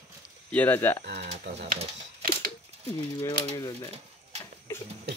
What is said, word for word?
Iya Raja. Ah, tos tos. Gue juga emang gitu deh.